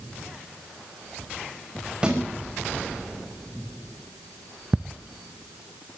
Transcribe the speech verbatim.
(no speech)